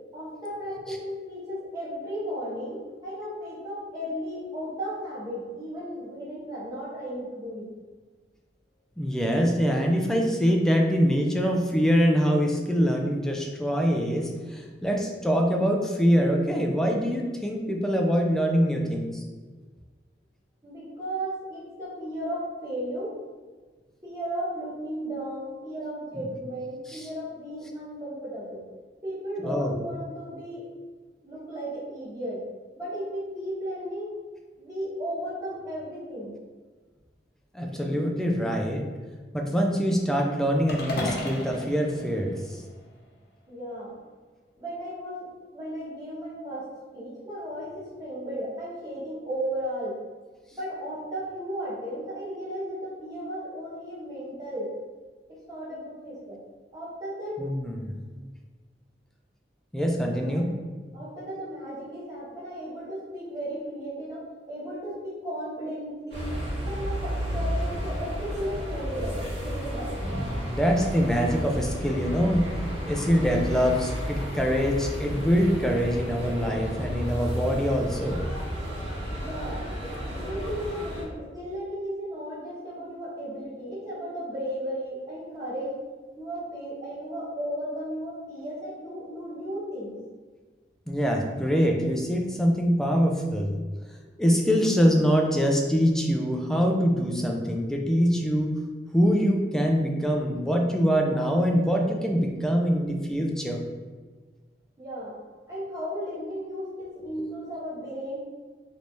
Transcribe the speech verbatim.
After practicing speeches every morning, I have wake up early out of habit, even when it's not trying to do it. Yes, and if I say that the nature of fear and how skill learning destroys, let's talk about fear. Okay, why do you think people avoid learning new things? Because it's the fear of failure, fear of looking down, fear of judgment, fear of being uncomfortable. People don't Oh, want to be look like an idiot. But if we keep learning, we overcome everything. absolutely right. But once you start learning a new skill, the fear fades. Yeah. When I was when I gave my first speech, my voice is trembled. I'm shaking overall. But after few attempts, I realized that the fear was only a mental. It's not about physical. After that, Hmm. Yes, continue. after that the magic is happen. I able to speak very fluently now, able to speak confidently. No more stage, everything is smooth, smoother. That's the magic of a skill, you know. A skill develops, it courage, it builds courage in our life and in our body also. Yeah, skill is a, skill learning is not just about your ability. It's about the bravery and courage you are fa- uh, you are overcome your fears and do do new things. Yeah, great. You said something powerful. Skills does not just teach you how to do something, they teach you who you can become, what you are now, and what you can become in the future. Yeah, and how learning new skills improves our brain.